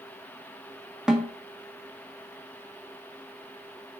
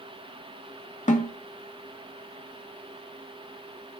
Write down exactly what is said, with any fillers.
(no speech)